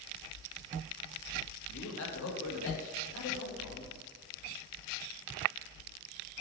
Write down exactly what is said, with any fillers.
You didn't have to hope for the bench. That is no problem.